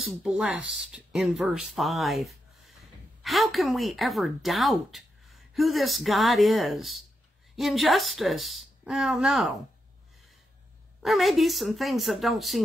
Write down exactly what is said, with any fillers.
blessed in verse five. How can we ever doubt who this God is? Injustice? Well, no. There may be some things that don't seem